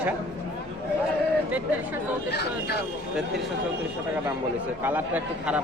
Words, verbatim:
তেত্রিশশো চৌত্রিশশো টাকা দাম বলেছে। কালারটা একটু খারাপ